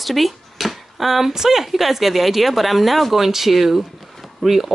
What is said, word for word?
to be. Um, so yeah, you guys get the idea, but I'm now going to reorder